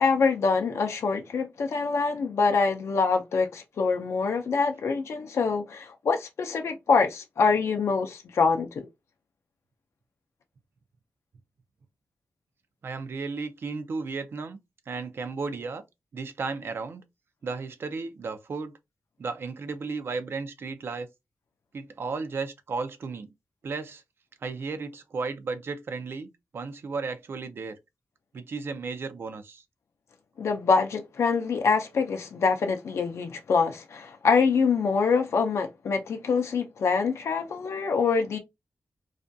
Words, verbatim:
Ever done a short trip to Thailand, but I'd love to explore more of that region. So, what specific parts are you most drawn to? I am really keen to Vietnam and Cambodia this time around. The history, the food, the incredibly vibrant street life, it all just calls to me. Plus, I hear it's quite budget friendly once you are actually there, which is a major bonus. The budget friendly aspect is definitely a huge plus. Are you more of a me- meticulously planned traveler or do